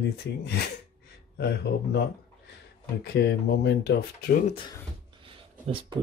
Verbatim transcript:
anything. I hope not. Okay, moment of truth. Let's put